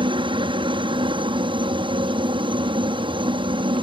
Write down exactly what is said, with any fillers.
(no speech)